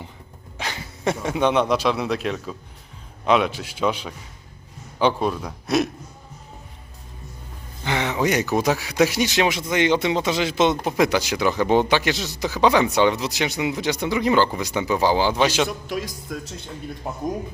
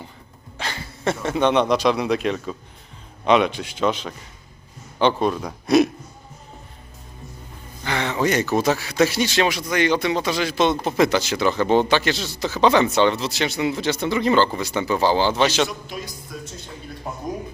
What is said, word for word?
No. na, na, na czarnym dekielku. Ale czyścioszek. O kurde. Ojejku, tak technicznie muszę tutaj o tym motorze po, popytać się trochę, bo takie rzeczy to chyba w M C, ale w dwa tysiące dwudziestym drugim roku występowało. A dwadzieścia... To jest część Embilet Packu.